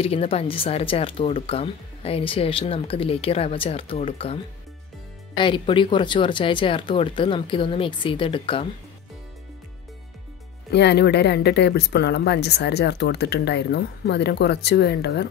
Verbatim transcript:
ഇരിക്കുന്ന പഞ്ചസാര ചേർത്ത് കൊടുക്കാം. അതിന് ശേഷം നമുക്കിതിലേക്ക് റവ ചേർത്ത് കൊടുക്കാം. അരിപ്പൊടി കുറച്ച് കുറച്ചായി ചേർത്ത് കൊടുത്ത് നമുക്കിതൊന്ന് മിക്സ് ചെയ്തെടുക്കാം. ഞാനിവിടെ രണ്ട് ടേബിൾ സ്പൂണോളം പഞ്ചസാര ചേർത്ത് കൊടുത്തിട്ടുണ്ടായിരുന്നു. മധുരം കുറച്ച് വേണ്ടവർ